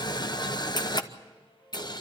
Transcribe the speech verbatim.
(no speech)